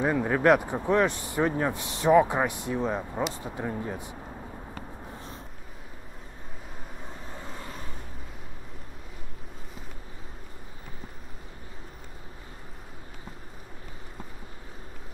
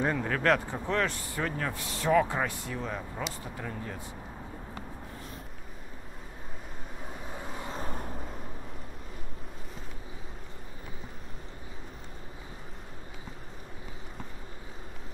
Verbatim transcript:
Блин, ребят, какое же сегодня все красивое, просто трындец.